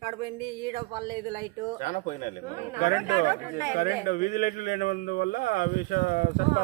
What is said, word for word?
ఇక్కడ పోయింది, ఈడ పర్లేదు లైట్, కరెంట్ కరెంట్ వీధి లైట్లు లేని వల్ల